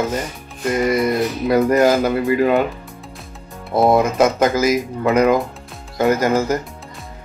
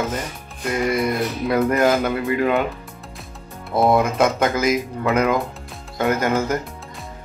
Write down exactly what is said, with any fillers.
ਤੇ ਮਿਲਦੇ ਆ ਨਵੀਂ ਵੀਡੀਓ ਨਾਲ। ਔਰ ਤਦ ਤੱਕ ਲਈ ਬਣੇ ਰਹੋ ਸਾਡੇ ਚੈਨਲ ਤੇ।